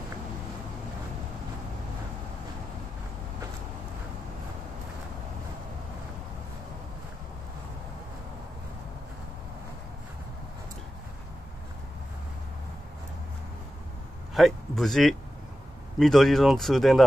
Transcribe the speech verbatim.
はい、無事緑色の通電だ。